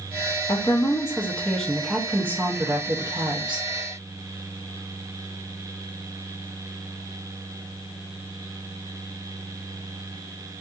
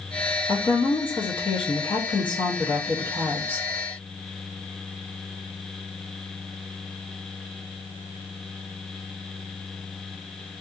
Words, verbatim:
After a moment's hesitation, the captain sauntered after the cabs.